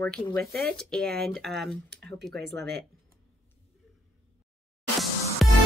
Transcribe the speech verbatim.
working with it, and um, I hope you guys love it.